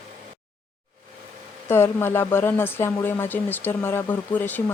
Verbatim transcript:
तर मला बरं नसल्यामुळे माझे मिस्टर मला भरपूर अशी